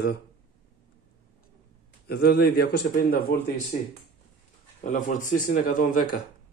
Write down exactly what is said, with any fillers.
Εδώ. Εδώ λέει διακόσια πενήντα βολτ έι σι. Αλλά φορτιστής είναι εκατόν δέκα.